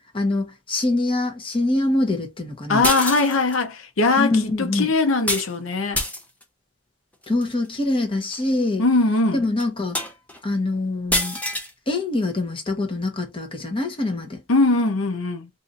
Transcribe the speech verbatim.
あの、シニア、シニアモデルっていうのかああ、な。はいはいはい。いやー、うんうんきっと綺うん。麗なんでしょうね。そうそう、綺麗だうし、でんうん。もなんか、あのー演技はでもしたことなかったわけじゃないそれまで。うんうんうんうん。